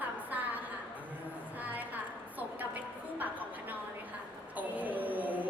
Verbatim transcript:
สามซาค่ะใช่ค่ะสมกับเป็นคู่ปรับของพนอเลยค่ะโอ้